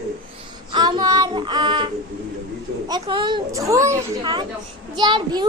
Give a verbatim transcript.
আমার এখন ছয় হাজার ভিউ